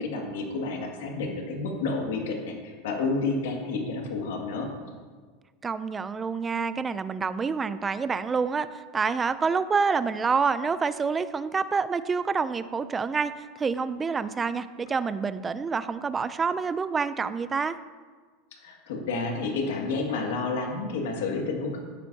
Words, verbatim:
cái đồng nghiệp của bạn á, xác định được cái mức độ nguy kịch nè và ưu tiên can thiệp cho nó phù hợp nữa. Công nhận luôn nha, cái này là mình đồng ý hoàn toàn với bạn luôn á. Tại hả, có lúc á là mình lo nếu phải xử lý khẩn cấp á mà chưa có đồng nghiệp hỗ trợ ngay thì không biết làm sao nha, để cho mình bình tĩnh và không có bỏ sót mấy cái bước quan trọng gì ta. Thực ra thì cái cảm giác mà lo lắng khi mà xử lý tình huống